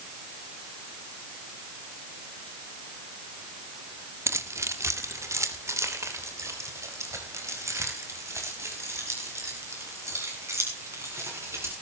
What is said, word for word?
(no speech)